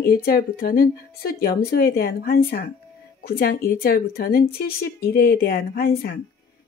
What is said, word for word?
일 절부터는 숫염소에 대한 환상, 구 장 일 절부터는 칠십일 회에 대한 환상,